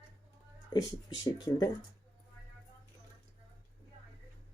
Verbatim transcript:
eşit bir şekilde